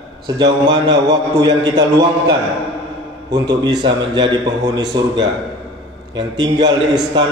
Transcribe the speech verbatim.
sejauh mana waktu yang kita luangkan untuk bisa menjadi penghuni surga yang tinggal di istana